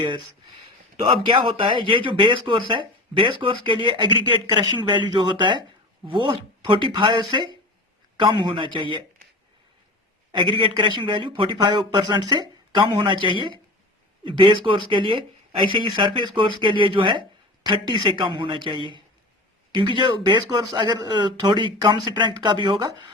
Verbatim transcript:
तो अब क्या होता है, ये जो बेस कोर्स है, बेस कोर्स के लिए एग्रीगेट क्रशिंग वैल्यू जो होता है वो पैंतालीस से कम होना चाहिए। एग्रीगेट क्रशिंग वैल्यू पैंतालीस परसेंट से कम होना चाहिए बेस कोर्स के लिए। ऐसे ही सरफेस कोर्स के लिए जो है तीस से कम होना चाहिए, क्योंकि जो बेस कोर्स अगर थोड़ी कम स्ट्रेंथ का भी होगा